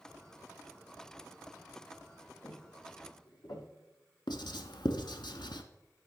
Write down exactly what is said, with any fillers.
(no speech)